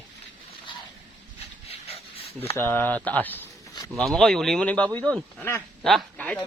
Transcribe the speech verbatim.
Doon sa taas. Mama ko, huli mo na yung baboy doon. Ano? Ha? Kahit